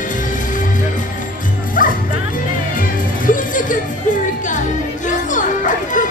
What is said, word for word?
Who's a good spirit guy? You are!